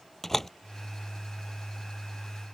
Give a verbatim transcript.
(no speech)